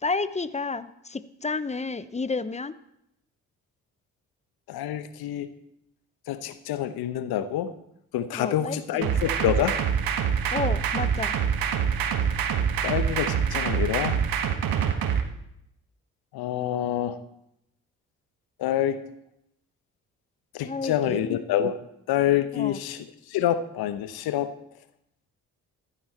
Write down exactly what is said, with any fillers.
딸기가 직장을 잃으면 딸기가 직장을 잃는다고? 그럼 답에 어, 혹시 딸기. 딸기가 들어가? 어, 맞아. 딸기가 직장을 잃어? 어, 딸, 직장을 딸기. 잃는다고? 딸기 어, 시, 시럽? 아닌데, 시럽?